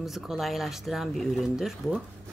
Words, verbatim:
kolaylaştıran bir üründür bu.